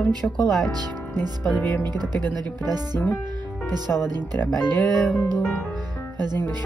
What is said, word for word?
de chocolate. Nem se pode ver, a amiga tá pegando ali um pedacinho. O pessoal lá dentro trabalhando, fazendo